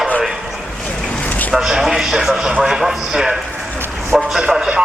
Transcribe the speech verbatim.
w naszym mieście, w naszym województwie odczytać